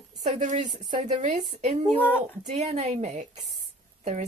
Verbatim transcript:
so there is, so there is in what? your D N A mix, there is